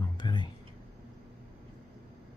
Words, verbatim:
Oh, Benny.